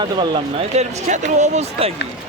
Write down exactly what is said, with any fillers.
পারলাম না, এটার ক্ষেত্রে অবস্থা কি?